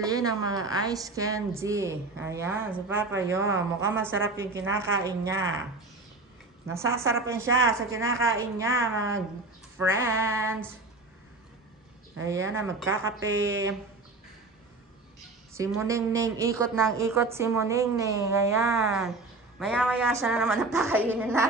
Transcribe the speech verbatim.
ng mga ice candy. Ayan, si Papa yun. Mukhang masarap yung kinakain niya. Nasasarapan siya sa kinakain niya, mga friends. Ayan na, magkakape. Si Muningning, ikot ng ikot si Muningning. Ayan. Maya-maya siya na naman napakainin natin.